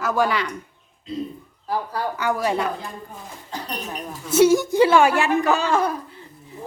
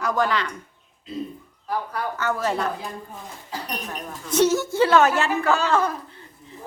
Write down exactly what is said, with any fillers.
เอาบ่น้ำเอาเอาเอาเบื่อแล้วยันคอชี้ชี้หล่อยันคอ